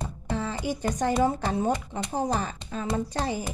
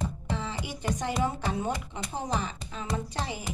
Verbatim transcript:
อ่าอีจะใส่ร่วมกันหมดก็เพราะว่าอ่ามันใจ